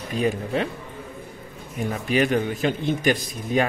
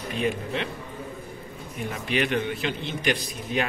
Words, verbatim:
piel, ¿ve? En la piel de la región interciliar.